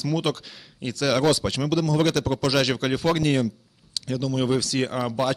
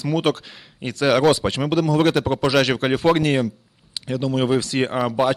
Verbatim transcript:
смуток і це розпач. Ми будемо говорити про пожежі в Каліфорнії. Я думаю, ви всі бачите.